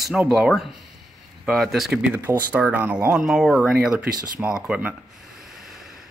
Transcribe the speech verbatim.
snowblower, but this could be the pull start on a lawnmower or any other piece of small equipment.